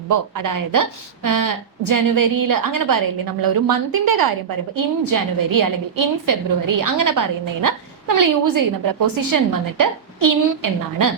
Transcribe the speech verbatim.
പറയുമ്പോൾ, അതായത് ജനുവരിയിൽ അങ്ങനെ പറയില്ലേ, നമ്മൾ ഒരു മന്തിന്റെ കാര്യം പറയുമ്പോൾ ഇൻ ജനുവരി അല്ലെങ്കിൽ ഇൻ ഫെബ്രുവരി അങ്ങനെ പറയുന്നതിന് നമ്മൾ യൂസ് ചെയ്യുന്ന പ്രപ്പോസിഷൻ വന്നിട്ട് ഇൻ എന്നാണ്.